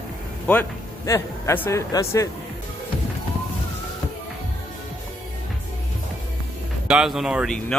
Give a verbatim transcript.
But yeah, that's it. That's it. You guys don't already know.